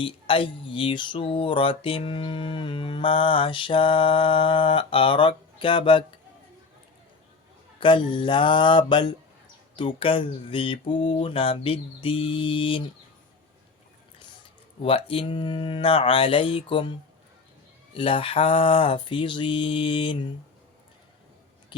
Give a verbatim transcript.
بأي سورة ما شاء ركبك كلا بل تكذبون بالدين وإن عليكم لحافظين